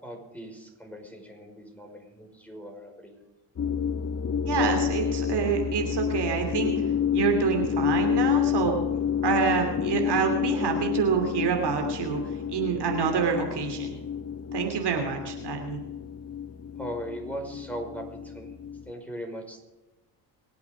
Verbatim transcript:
of this conversation in this moment, if you are agree. Yes, it's uh, it's okay. I think you're doing fine now. So uh, yeah, I'll be happy to hear about you in another occasion. Thank you very much, Danny. Oh, it was so happy to. Thank you very much.